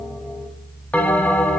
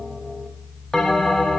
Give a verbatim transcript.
(no speech)